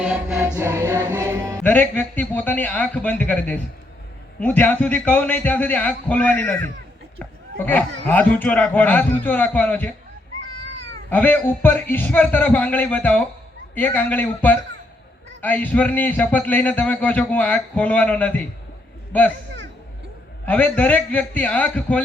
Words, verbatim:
દરેક વ્યક્તિ પોતાની આંખ બંધ કરી દે છે. હું જ્યાં સુધી કહું નહીં ત્યાં સુધી આંખ ખોલવાની નથી. ઓકે, હાથ ઊંચો રાખવાનો, હાથ ઊંચો રાખવાનો છે. હવે ઉપર ઈશ્વર તરફ આંગળી બતાવો, એક આંગળી ઉપર. આ ઈશ્વરની શપથ લઈને તમે કહો છો કે હું આંખ ખોલવાનો નથી. બસ હવે દરેક વ્યક્તિ આંખ ખોલી